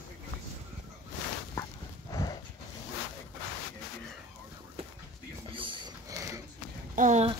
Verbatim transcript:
Uh,